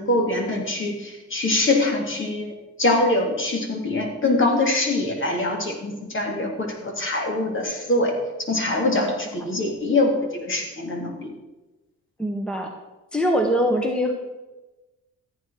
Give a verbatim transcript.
能够原本去去试探、去交流、去从别人更高的视野来了解公司战略或者说财务的思维，从财务角度去理解业务的这个实践的能力。明白。其实我觉得我们这个